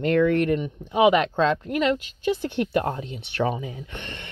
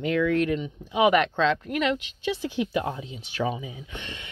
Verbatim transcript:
married and all that crap, you know, just to keep the audience drawn in.